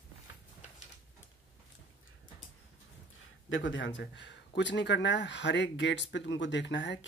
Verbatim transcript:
देखो ध्यान से, कुछ नहीं करना है, हर एक गेट्स पे तुमको देखना है